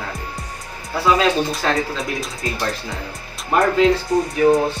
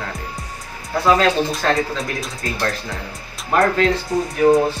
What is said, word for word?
natin. Tapos mamaya bubuksan ito, nabili ko sa Philbars na ano, Marvel Studios